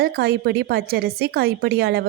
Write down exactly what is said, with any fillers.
கைப்பிடி பச்சரிசி, கைப்பிடி அளவு